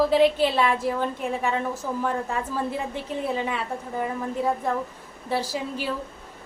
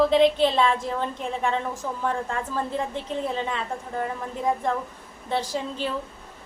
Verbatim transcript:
वगैरे केला, जेवण केलं कारण सोमवार होता. आज मंदिरात देखील गेलो नाही. आता थोड्या वेळ मंदिरात जाऊ, दर्शन घेऊ